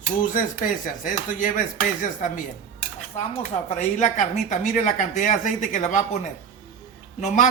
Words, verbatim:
sus especias. Esto lleva especias también. Pasamos a freír la carnita. Mire la cantidad de aceite que le va a poner. Nomás